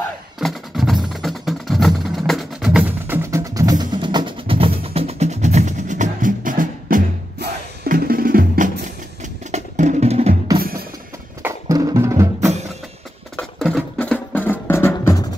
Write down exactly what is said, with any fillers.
(no speech)